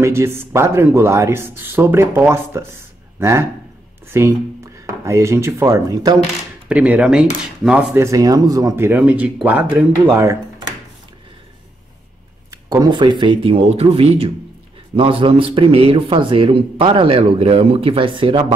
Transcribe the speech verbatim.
pirâmides quadrangulares sobrepostas, né? Sim, aí a gente forma. Então, primeiramente, nós desenhamos uma pirâmide quadrangular. Como foi feito em outro vídeo, nós vamos primeiro fazer um paralelogramo que vai ser a base.